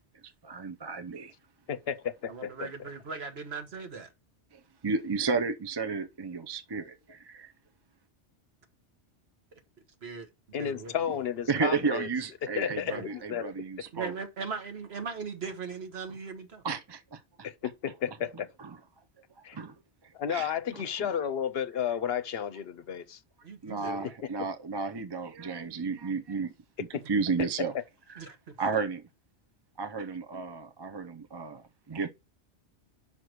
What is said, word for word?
It's fine by me. I want the record to reflect I did not say that. You you said it you said it in your spirit. Spirit. In his tone, in his confidence. Yo, you, hey, hey, brother, hey, brother, you spoke. Am, am I any am I any different anytime you hear me talk? I know. I think you shudder a little bit uh, when I challenge you to debates. You, you nah, nah, nah. He don't, James. You, you, you confusing yourself. I heard him. I heard him. Uh, I heard him uh, get